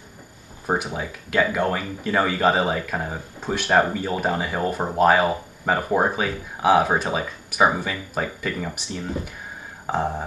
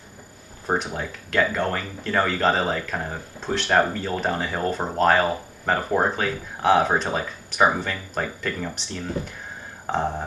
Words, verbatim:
for it to like get going. You know, you got to like kind of push that wheel down a hill for a while, metaphorically, uh, for it to like start moving, like picking up steam. Uh,